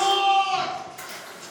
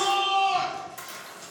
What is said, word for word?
(no speech)